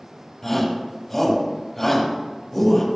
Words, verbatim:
Ah, oh, ah, uh.